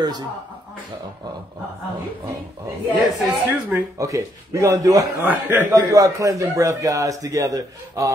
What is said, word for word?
Jersey. Uh-oh, uh-oh, uh-oh. Yes, excuse me. Okay, we're gonna do our, we're gonna do our cleansing breath, guys, together. Uh,